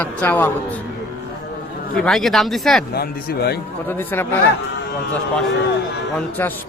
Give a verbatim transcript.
চাওয়া হচ্ছে কি ভাইকে দাম দিচ্ছেন? দাম দিছি ভাই। কত দিচ্ছেন আপনারা? পঞ্চাশ পাঁচশো। পঞ্চাশ